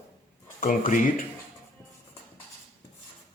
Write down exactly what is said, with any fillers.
concrete